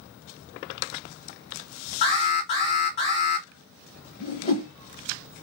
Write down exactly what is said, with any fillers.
(no speech)